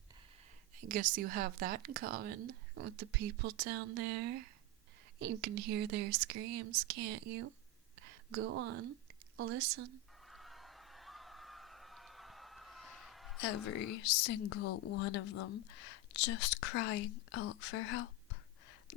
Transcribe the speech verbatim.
I guess you have that in common with the people down there. You can hear their screams, can't you? Go on, listen. Every single one of them just crying out for help.